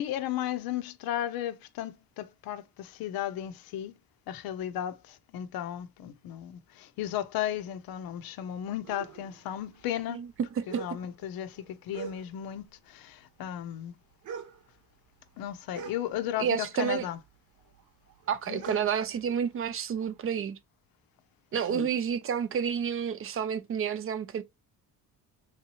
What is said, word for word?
era mais a mostrar, portanto, a parte da cidade em si, a realidade, então, pronto, não... E os hotéis, então, não me chamou muita atenção, pena, porque realmente a Jéssica queria mesmo muito. Um, não sei, eu adorava ir ao Canadá. Também... Ok, o Canadá é um sítio muito mais seguro para ir. Não, o do Egito é um bocadinho, especialmente mulheres, é um bocadinho